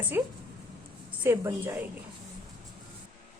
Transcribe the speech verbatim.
ऐसी सेब बन जाएगी।